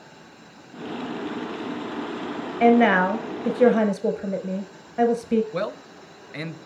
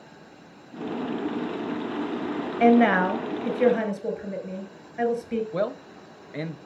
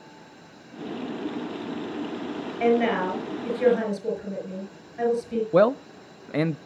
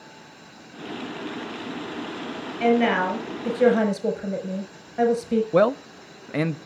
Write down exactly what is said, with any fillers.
And now, if your highness will permit me, I will speak... Well, and